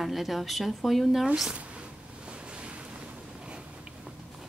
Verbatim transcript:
A little shot for you, nurse.